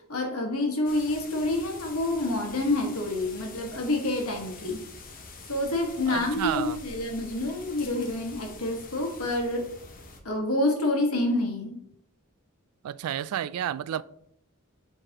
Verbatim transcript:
और अभी जो ये स्टोरी है ना वो मॉडर्न है थोड़ी, मतलब अभी के टाइम की। तो सिर्फ नाम अच्छा Laila Majnu hero heroine actors को, पर वो स्टोरी सेम नहीं है। अच्छा ऐसा है क्या, मतलब